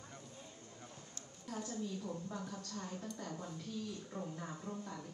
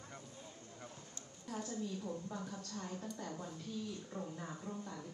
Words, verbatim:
จะมีผลบังคับใช้ตั้งแต่วันที่ลงนามร่วมกัน